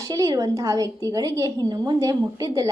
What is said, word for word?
ರಾಶಿಯಲ್ಲಿ ಇರುವಂತಹ ವ್ಯಕ್ತಿಗಳಿಗೆ ಇನ್ನು ಮುಂದೆ ಮುಟ್ಟಿದ್ದೆಲ್ಲ